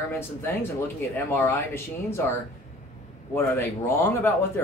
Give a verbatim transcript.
experiments and things and looking at M R I machines are, what are they wrong about what they're